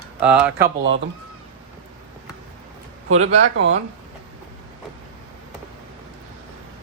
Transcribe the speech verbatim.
uh, a couple of them. Put it back on.